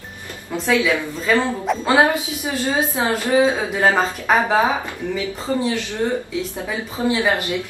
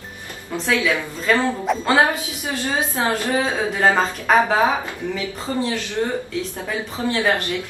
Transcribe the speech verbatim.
Donc ça, il aime vraiment beaucoup. On a reçu ce jeu, c'est un jeu de la marque Abba, mes premiers jeux, et il s'appelle Premier Verger.